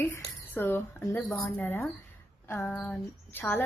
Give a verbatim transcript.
So అందరు బాగున్నారా? చాలా